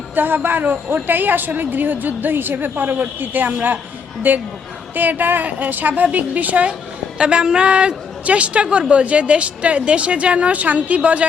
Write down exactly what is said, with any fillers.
করতে হবে, আর ওটাই আসলে গৃহযুদ্ধ হিসেবে পরবর্তীতে আমরা দেখব। তো এটা স্বাভাবিক বিষয়, তবে আমরা চেষ্টা করব যে দেশটা দেশে যেন শান্তি বজায়